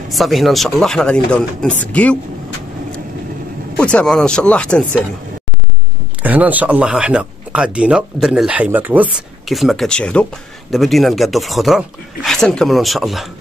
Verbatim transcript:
صافي هنا ان شاء الله حنا غادي نبداو نسقيو وتابعونا ان شاء الله حتى نساليو. هنا ان شاء الله ها حنا قادينا درنا الحيمات الوسط كيف ما كتشاهدوا. دابا بدينا نقادو في الخضره حتى نكملوا ان شاء الله.